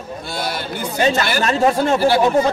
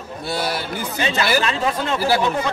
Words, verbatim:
নিশ্চিত